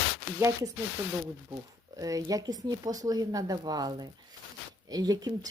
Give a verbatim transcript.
якісний продукт був, якісні послуги надавали, яким